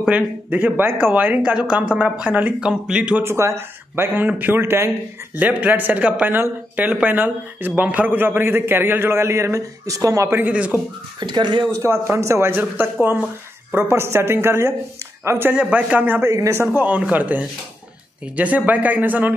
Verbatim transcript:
Friend देखिए bike का wiring का जो काम था मेरा फाइनली कंप्लीट हो चुका है। बाइक में fuel tank, left right side का पैनल, टेल पैनल, इस बम्फर को जो अपन की कैरियल जो लगा लिया में इसको हम अपन की इसको फिट कर लिया। उसके बाद फ्रंट से वाइजर तक को हम प्रॉपर सेटिंग कर लिया। अब चलिए बाइक का हम यहाँ पे इग्निशन को ऑन करते हैं। जैसे बाइक का इग्निशन ऑन